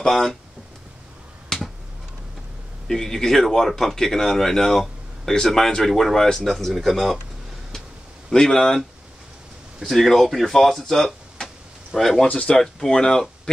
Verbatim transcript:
on. You, you can hear the water pump kicking on right now. Like I said, mine's already winterized and nothing's going to come out. Leave it on. Like I said, you're going to open your faucets up. Right, once it starts pouring out